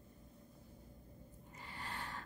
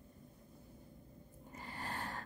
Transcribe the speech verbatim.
(no speech)